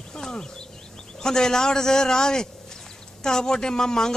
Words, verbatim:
හොඳ වෙලාවට සර් ආවේ. තව පොඩ්ඩෙන් මම